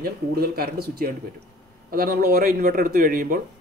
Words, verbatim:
കഴിഞ്ഞാൽ കൂടുതൽ current switch ചെയ്യാൻ പറ്റും. അതാണ് നമ്മൾ ഓരോ ഇൻവെർട്ടർ എടുത്ത് കഴിയുമ്പോൾ